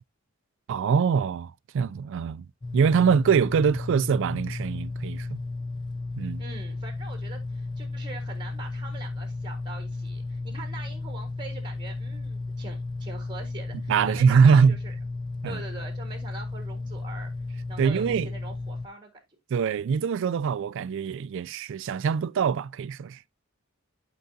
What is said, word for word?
哦，这样子，嗯，因为他们各有各的特色吧，那个声音可以说，嗯，嗯，反正我觉得就是很难把他们两个想到一起。你看那英和王菲就感觉嗯挺挺和谐的，搭的是吧？但没想到就是，对嗯，对对，就没想到和容祖儿能对，够有一些因为那种火花的感觉。对你这么说的话，我感觉也也是想象不到吧，可以说是。